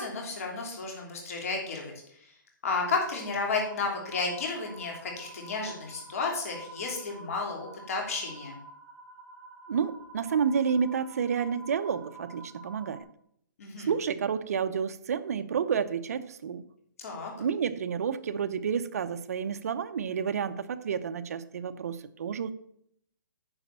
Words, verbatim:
но все равно сложно быстро реагировать. А как тренировать навык реагирования в каких-то неожиданных ситуациях, если мало опыта общения? Ну, на самом деле имитация реальных диалогов отлично помогает. Мгм. Слушай короткие аудиосцены и пробуй отвечать вслух. Так. Мини-тренировки вроде пересказа своими словами или вариантов ответа на частые вопросы тоже